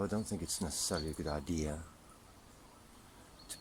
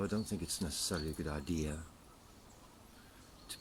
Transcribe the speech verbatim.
I don't think it's necessarily a good idea to